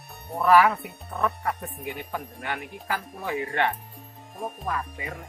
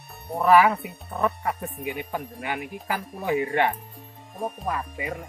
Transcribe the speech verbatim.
orang sing kerep kados nggene panjenengan iki kan kula heran. Kula kuwatir nek